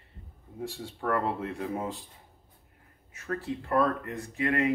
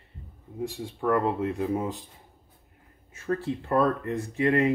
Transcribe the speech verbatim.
And this is probably the most tricky part, is getting